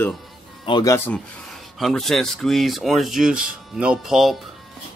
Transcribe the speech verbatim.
Oh, I got some one hundred percent squeezed orange juice, no pulp.